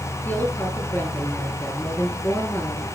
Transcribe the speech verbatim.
Field Park of Brandon has more than four miles